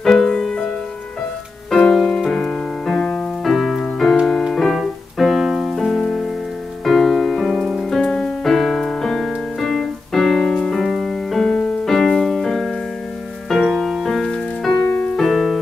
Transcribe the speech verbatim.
(no speech)